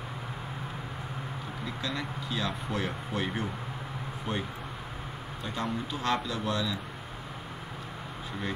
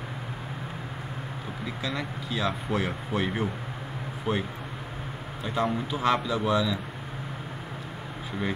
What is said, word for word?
Tô clicando aqui, ó. Foi, ó. Foi, viu? Foi. Só que tá muito rápido agora, né? Deixa eu ver